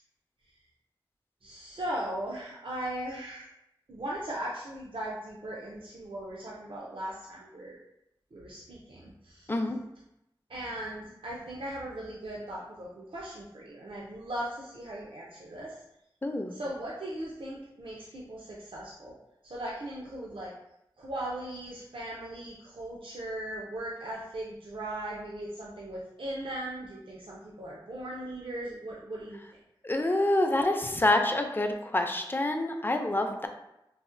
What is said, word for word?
So, I wanted to actually dive deeper into what we were talking about last time we were we were speaking. Hmm. And I think I have a really good thought-provoking question for you, and I'd love to see how you answer this. Ooh. So, what do you think makes people successful? So that can include like qualities, family, culture, work ethic, drive. Maybe it's something within them. Do you think some people are born leaders? What what do you think? Ooh, that is such a good question. I love that.